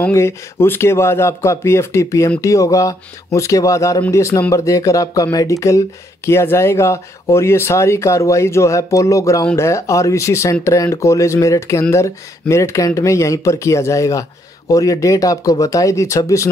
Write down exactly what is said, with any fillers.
होंगे। उसके बाद आपका पीएफटी पीएमटी होगा, उसके बाद आरएमडीएस नंबर देकर आपका मेडिकल किया जाएगा। और ये सारी कार्रवाई जो है पोलो ग्राउंड है RVC centre and college Meerut के अंदर, मेरठ कैंट में, यहीं पर किया जाएगा। और ये डेट आपको बताई दी छब्बीस